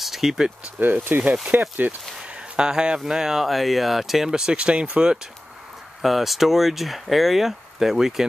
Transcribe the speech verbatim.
to keep it, uh, to have kept it, I have now a uh, ten by sixteen foot uh, storage area that we can